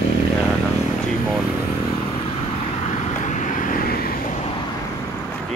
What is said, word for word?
Yan ang Gmall.